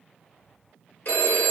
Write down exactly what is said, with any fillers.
(no speech)